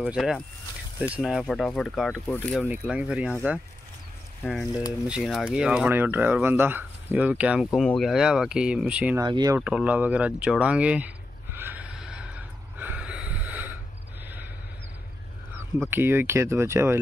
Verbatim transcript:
बच रहा है तो इसने फटाफट काट कूट के अब निकलेंगे फिर यहाँ से। एंड मशीन आ गई है अपना जो ड्राइवर बंदा जो भी कैम कुम हो गया है, बाकी मशीन आ गई है। वो ट्रोला वगैरह जोड़ांगे, बाकी यही खेत बचा भाई।